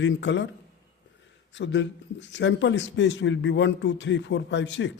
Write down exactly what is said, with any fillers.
green color. So the sample space will be one, two, three, four, five, six.